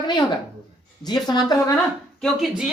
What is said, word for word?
नहीं होगा, जीएफ समांतर होगा ना, क्योंकि जी